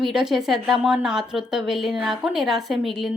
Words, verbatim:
Video చేసేద్దాము అన్న ఆతృతతో వెళ్ళిన నాకు నిరాశ మిగిలింది.